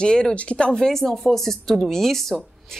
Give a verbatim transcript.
exagero, de que talvez não fosse tudo isso,